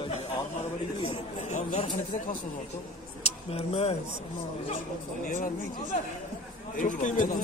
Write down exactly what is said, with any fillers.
Abim arabayla gidiyor. Tamam ver Hanefi'de kalsın orta. Vermez ama. Niye vermiyor ki? Çok kıymetli.